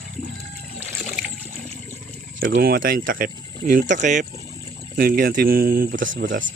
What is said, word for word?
So gumawa tayong takip. Yung takip, nilagyan natin yung butas-butas.